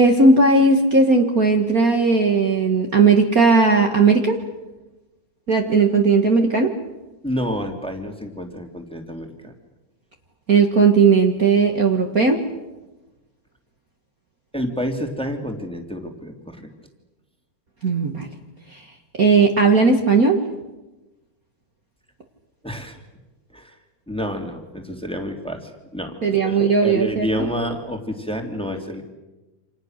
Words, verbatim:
Es un país que se encuentra en América, América, La- en el continente americano, No, el país no se encuentra en el continente americano. en el continente europeo. El país está en el continente europeo, correcto. Mm, Vale. Eh, ¿hablan español? No, no, eso sería muy fácil. No, Sería muy el, obvio, el ¿cierto? idioma oficial no es el